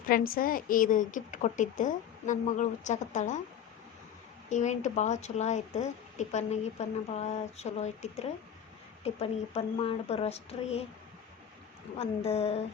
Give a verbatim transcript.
Friends, ಇದು gift ಕೊಟ್ಟಿದ್ದು ನನ್ನ ಮಗಳು ಹುಚ್ಚಾಕತ್ತಾಳ. ಇವೆಂಟ್ ಭಾಳ ಚಲೋ ಆಯ್ತು. ಟಿಫನ್ ಗಿಫನ್ ಭಾಳ ಚಲೋ ಇಟ್ಟಿದ್ರು. ಟಿಫನ್ ಗಿಫನ್ ಮಾಡಿ ಬರೋಷ್ಟ್ರಿಗೆ ಒಂದು